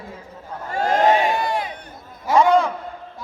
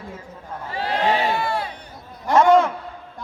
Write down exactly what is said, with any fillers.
এবং